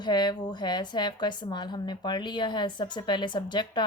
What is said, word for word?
है वो है, हैव का इस्तेमाल हमने पढ़ लिया है। सबसे पहले सब्जेक्ट